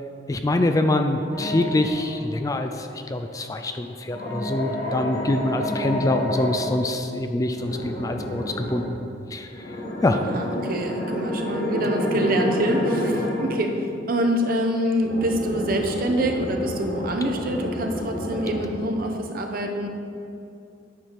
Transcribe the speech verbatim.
Ich meine, wenn man täglich länger als, ich glaube, zwei Stunden fährt oder so, dann gilt man als Pendler und sonst sonst eben nicht, sonst gilt man als ortsgebunden. Ja. Okay, guck mal, schon mal wieder was gelernt hier. Okay. Und, ähm, bist du selbstständig oder bist du wo angestellt und kannst trotzdem eben im Homeoffice arbeiten?